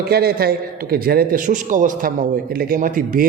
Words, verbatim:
ક્યારે થાય તો કે જ્યારે તે શુષ્ક અવસ્થામાં હોય, એટલે કે એમાંથી ભેજ